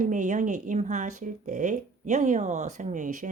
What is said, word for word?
님의 영이 임하실 때 영이요 생명이신